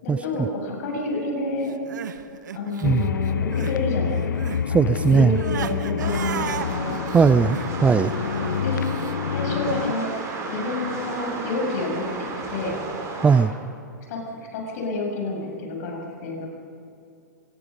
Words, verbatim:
だ確かに。と、量り売りで、あうん。のー売ってくれるじゃないですか。そうですね。いろんなパックとか。はい、はい。で、最初、あの、自分の容器を持ってきて、はい。蓋、蓋付きの容器なんですけど、ガラス製の。